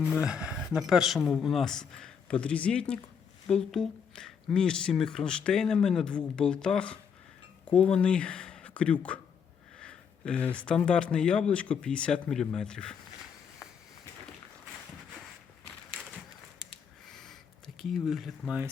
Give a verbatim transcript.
На першому у нас подрозетник болту. Між цими кронштейнами на двох болтах кований крюк. Стандартне яблучко п'ятдесят міліметрів. Такий вигляд має